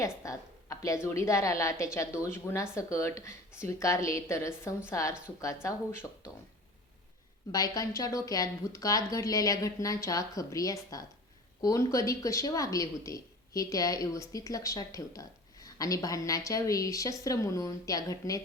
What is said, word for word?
असतात. आपल्या जोडीदाराला त्याच्या दोषगुणासकट स्वीकारले तरच संसार सुखाचा होऊ शकतो. बायकांच्या डोक्यात भूतकाळात घडलेल्या घटनांच्या खबरी असतात. कोण कधी कसे वागले होते हे त्या व्यवस्थित लक्षात ठेवतात आणि भांडणाच्या वेळी शस्त्र म्हणून त्या घटनेचा